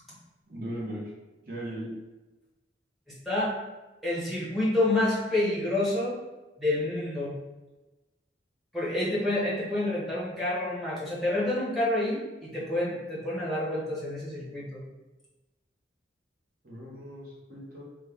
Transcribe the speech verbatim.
Está el circuito más peligroso del mundo. Por ahí te pueden, ahí te pueden rentar un carro, una, o sea, te rentan un carro ahí y te pueden, te ponen a dar vueltas en ese circuito.